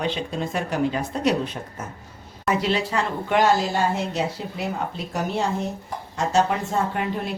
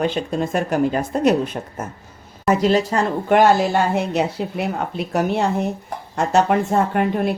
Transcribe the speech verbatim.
आवश्यकतेनुसार कमी जास्त घेऊ शकता। भाजीला छान उकळ आलेला आहे, गॅसची फ्लेम आपली कमी आहे। आता आपण झाकण ठेवून